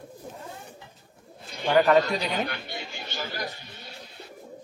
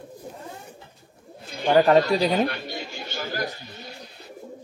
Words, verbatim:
তারা কালেক্টর দেখে নিন।